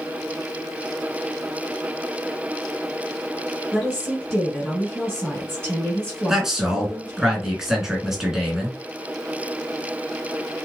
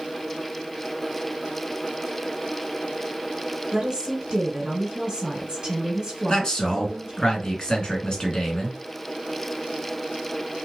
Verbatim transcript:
Let us seek David on the hillsides, tending his flock. That's so, cried the eccentric Mister Damon.